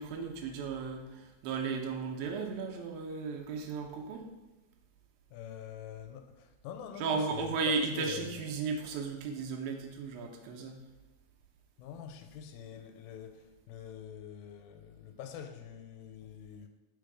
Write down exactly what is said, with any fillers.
Chronique, tu veux dire euh, dans, les, dans le monde des rêves, là, genre euh, quand ils étaient dans le cocon? Euh. Non, non, non. Genre, non, on, on voyait Itachi euh... cuisiner pour Sasuke des omelettes et tout, genre un truc comme ça. Non, non, je sais plus, c'est le, le, le, le passage du,